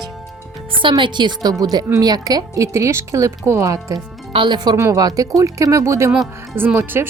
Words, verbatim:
Саме тісто буде м'яке і трішки липкувате, але формувати кульки ми будемо, змочивши